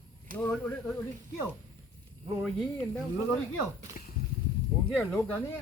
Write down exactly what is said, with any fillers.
Lô lô lô lô kêu. Lô gì đó. Lô lô kêu. Ủa kia lô cái này.